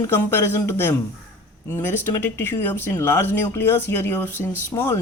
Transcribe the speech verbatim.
in comparison to them. In meristematic tissue you have seen large nucleus, here you have seen small